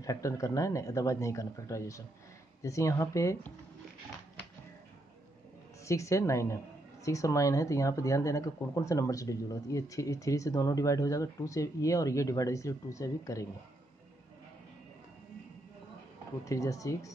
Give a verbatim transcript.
Factor करना है, otherwise नहीं करना फैक्टराइजेशन। जैसे यहाँ पे सिक्स है नाइन है, सिक्स और नाइन है, तो यहाँ पे ध्यान देना कि कौन कौन से नंबर से डिविजन होगा। ये थ्री थ्री से दोनों डिवाइड हो जाएगा, टू से ये और ये डिवाइड, इसलिए टू से भी करेंगे। टू थ्री जा सिक्स,